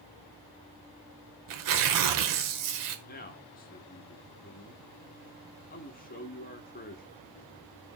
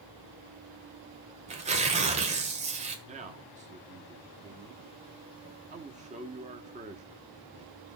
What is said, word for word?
Now, I will show you our treasure.